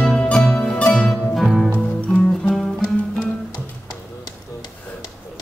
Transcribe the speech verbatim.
(no speech)